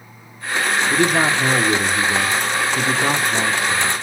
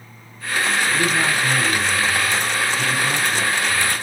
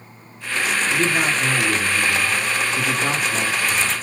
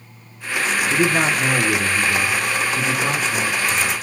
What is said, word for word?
It is not no will of God. It is not God.